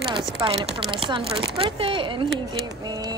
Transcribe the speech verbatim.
I was buying it for my son for his birthday, and he gave me